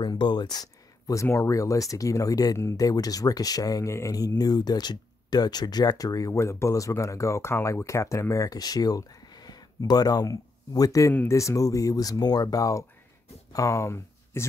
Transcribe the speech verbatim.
bullets was more realistic, even though he didn't, they were just ricocheting, and he knew the, tra the trajectory of where the bullets were going to go, kind of like with Captain America's shield. But um, within this movie, it was more about, um, it's